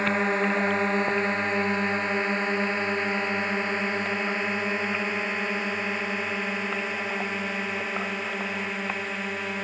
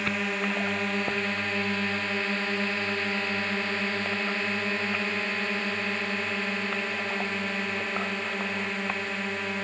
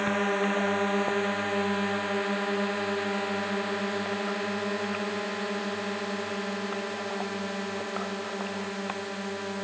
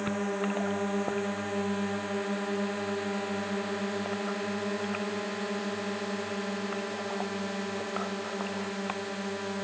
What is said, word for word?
(no speech)